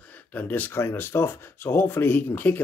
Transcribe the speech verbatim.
than this kind of stuff. So hopefully he can kick it